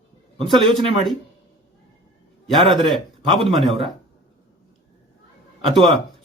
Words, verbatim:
ಒಂದ್ಸಲ ಯೋಚನೆ ಮಾಡಿ. ಯಾರಾದರೆ ಪಾಪದ ಮನೆಯವರ ಅಥವಾ